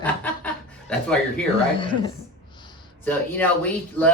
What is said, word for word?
That's why you're here, right? Yes. So, you know, we love